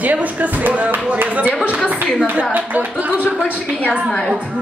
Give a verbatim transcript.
Девушка сына. Девушка сына, да. Вот тут уже больше меня знают.